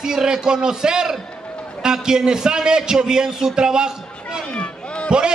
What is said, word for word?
y reconocer a quienes han hecho bien su trabajo. Por